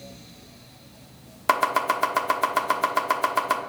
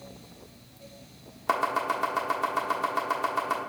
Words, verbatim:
(no speech)